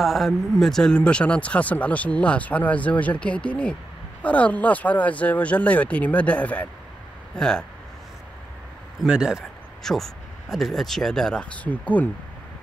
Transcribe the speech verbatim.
مثلا باش انا نتخاصم علاش الله سبحانه عز وجل كيعطيني، راه الله سبحانه عز وجل لا يعطيني، ماذا افعل؟ اه ماذا افعل؟ شوف هذا الشيء هذا راه خصو يكون